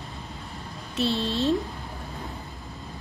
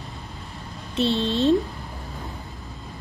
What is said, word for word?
तीन